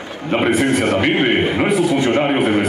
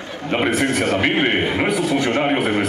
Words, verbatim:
La presencia también de nuestros funcionarios de nuestra